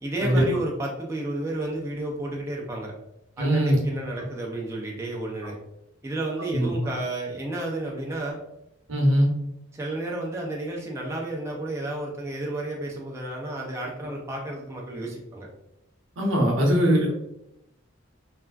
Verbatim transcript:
இதே மாரி கண்டிப்பா. ஒரு பத்து பே இருவது பேர் வந்து வீடியோ போட்டுக்கிட்டே இருப்பாங்க. அன்னன்னைக்கு ம். என்ன நடக்குது அப்படின்னு சொல்லி டே ஒண்ணுன்னு. இதுல வந்து ஆமா. எதுவும் க என்ன ஆகுதுன்னு அப்டின்னா ம்ஹ்ம். சில நேரம் வந்து அந்த நிகழ்ச்சி நல்லாவே இருந்தா கூட ஏதாவது ஒருத்தங்க எதிர்மறையா பேசும்போது என்னன்னா, அது அடுத்த நாள் பார்க்கறதுக்கு மக்கள் யோசிப்பாங்க. ஆமா. அது